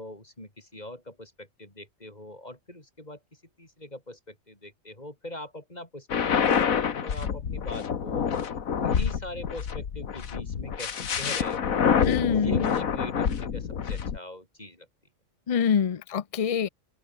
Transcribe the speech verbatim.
उसमें किसी और का पर्सपेक्टिव देखते हो और फिर उसके बाद किसी तीसरे का पर्सपेक्टिव देखते हो, फिर आप अपना पर्सपेक्टिव और आप अपनी बात को इन्हीं सारे पर्सपेक्टिव के बीच में कैसे कह रहे हो, ये हुँ, मुझे क्रिएटिविटी का सबसे अच्छा चीज़ लगती है। हुँ, ओके।